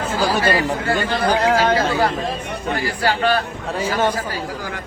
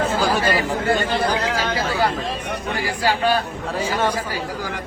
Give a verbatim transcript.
আমরা